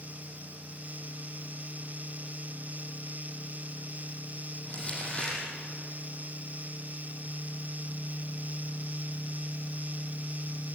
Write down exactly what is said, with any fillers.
(no speech)